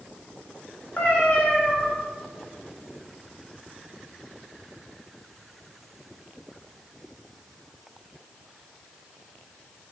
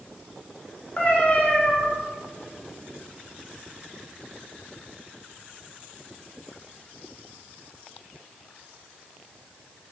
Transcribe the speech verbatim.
(no speech)